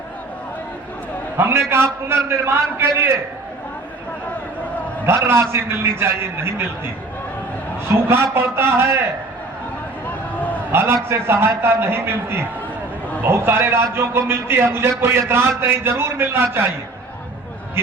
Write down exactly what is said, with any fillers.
हमने कहा पुनर्निर्माण के लिए धन राशि मिलनी चाहिए, नहीं मिलती। सूखा पड़ता है, अलग से सहायता नहीं मिलती। बहुत सारे राज्यों को मिलती है, मुझे कोई एतराज नहीं, जरूर मिलना चाहिए।